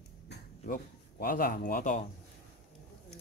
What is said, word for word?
Gốc quá già mà quá to.